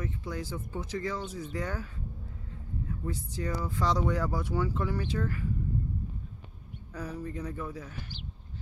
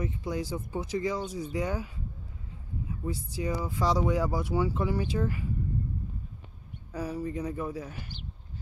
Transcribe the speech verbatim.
Place of Portugal is there. We're still far away, about one kilometer, and we're gonna go there.